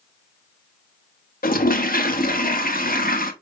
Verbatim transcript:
(no speech)